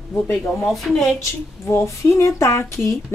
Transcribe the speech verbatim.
Vou pegar uma alfinete, vou alfinetar aqui,